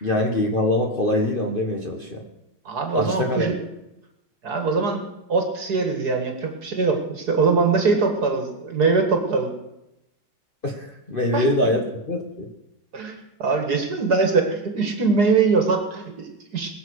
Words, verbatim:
Yani geyik avlamak kolay değil, onu demeye çalışıyor. Abi o Açta zaman kuş kalıyor. ya abi o zaman ot yeriz yani yapacak bir şey yok. İşte o zaman da şey toplarız. Meyve toplarız. Meyveyi de hayat. Abi geçmez daha işte üç gün meyve yiyorsak üç,